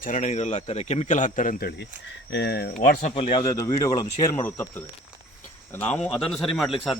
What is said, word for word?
ಚರಂಡಿ ನೀರಲ್ಲಿ ಹಾಕ್ತಾರೆ, ಕೆಮಿಕಲ್ ಹಾಕ್ತಾರೆ ಅಂತೇಳಿ ವಾಟ್ಸಪ್ಪಲ್ಲಿ ಯಾವುದಾದ್ರು ವೀಡಿಯೋಗಳನ್ನು ಶೇರ್ ಮಾಡೋದು ತಪ್ತದೆ. ನಾವು ಅದನ್ನು ಸರಿ ಮಾಡಲಿಕ್ಕೆ ಸಾಧ್ಯ